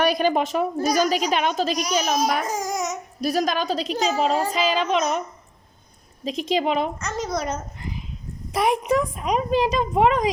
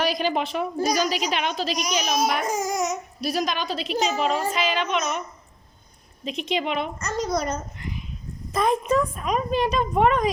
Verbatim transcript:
এখানে বসো দুজন দেখি দাঁড়াও তো দেখি কে লম্বা দুজন দাঁড়াও তো দেখি কে বড় ছায়ারা বড় দেখি কে বড় আমি বড় তাই তো আমার মেয়েটা বড় হয়ে